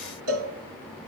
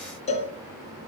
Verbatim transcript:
(no speech)